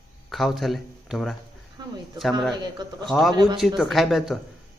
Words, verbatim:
খাও তাহলে তোমরা চামড়া খাওয়া বুঝছি তো, খাইবে তো